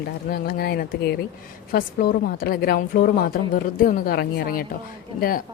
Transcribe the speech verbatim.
ഉണ്ടായിരുന്നു. ഞങ്ങളങ്ങനെ അതിനകത്ത് കയറി. ഫസ്റ്റ് ഫ്ലോർ മാത്രമല്ല, ഗ്രൗണ്ട് ഫ്ലോർ മാത്രം വെറുതെ ഒന്ന് കറങ്ങി ഇറങ്ങി കേട്ടോ. എൻ്റെ